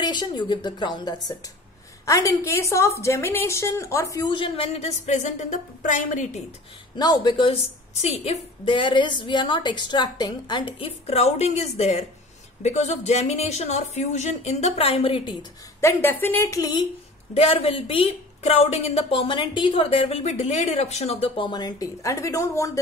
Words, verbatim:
you give the crown, that's it. And in case of gemination or fusion, when it is present in the primary teeth. Now, because see, if there is, we are not extracting, and if crowding is there because of gemination or fusion in the primary teeth, then definitely there will be crowding in the permanent teeth, or there will be delayed eruption of the permanent teeth, and we don't want this